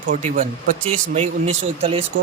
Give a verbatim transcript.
forty one पच्चीस मई उन्नीस सौ इकतालीस को